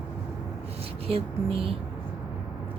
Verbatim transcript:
Help me